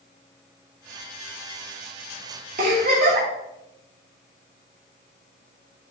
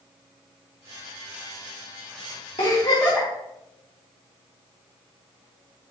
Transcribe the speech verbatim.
(no speech)